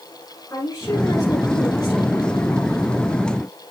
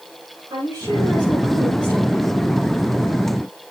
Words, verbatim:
Permission has been granted.